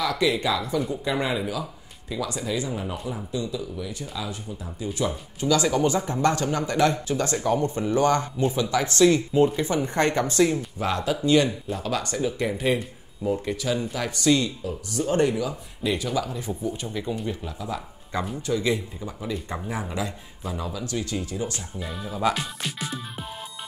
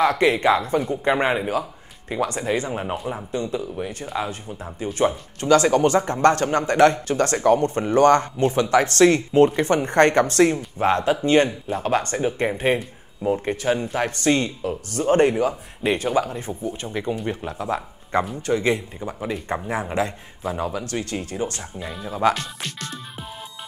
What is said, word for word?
à, kể cả cái phần cụm camera này nữa thì các bạn sẽ thấy rằng là nó làm tương tự với chiếc a o giê Phone tám tiêu chuẩn. Chúng ta sẽ có một jack cắm ba chấm năm tại đây. Chúng ta sẽ có một phần loa, một phần Type-C, một cái phần khay cắm sim và tất nhiên là các bạn sẽ được kèm thêm một cái chân Type-C ở giữa đây nữa để cho các bạn có thể phục vụ trong cái công việc là các bạn cắm chơi game thì các bạn có thể cắm ngang ở đây và nó vẫn duy trì chế độ sạc nháy cho các bạn.